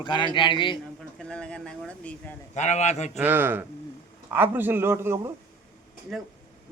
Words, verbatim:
current ఆడిది పిల్లల కన్నా కూడా తీసాలి తర్వాత వచ్చి ఆపరేషన్ లో అప్పుడు